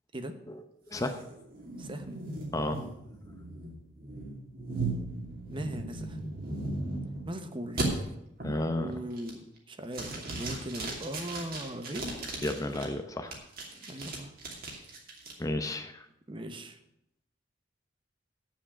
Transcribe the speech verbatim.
ايه ده؟ سهل. سهم. اه. ما هي سهم؟ ماذا تقول؟ اه مش عارف. ممكن يبقى اه غير. يا ابن اللعيبة صح. ماشي. ماشي.